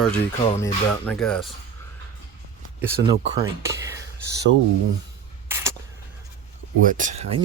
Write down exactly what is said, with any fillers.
R G calling me about. Now guys, it's a no crank. So what I need